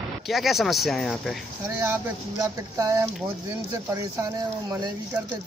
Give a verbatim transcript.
क्या क्या समस्या है यहाँ पे? सर यहाँ पे कूड़ा पिकता है, हम बहुत दिन से परेशान है, वो मने भी करते